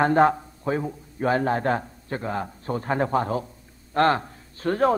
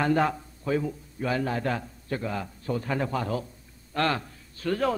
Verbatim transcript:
餐的恢复原来的这个手餐的话头啊，吃肉。